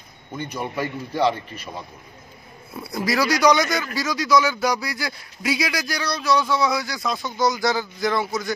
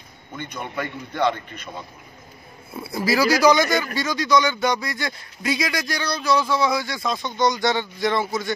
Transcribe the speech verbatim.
উনি জলপাইগুড়িতে আরেকটি সভা করবেন। বিরোধী দলের বিরোধী দলের দাবি যে ব্রিগেডের যেরকম জনসভা হয়েছে, শাসক দল যারা যেরকম করেছে